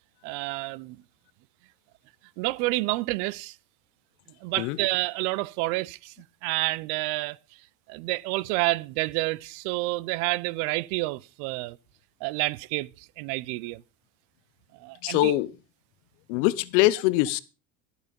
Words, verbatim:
Um, Not very mountainous, but Hmm. uh, a lot of forests, and uh, they also had deserts. So they had a variety of uh, uh, landscapes in Nigeria. Uh, and the So, which place would you?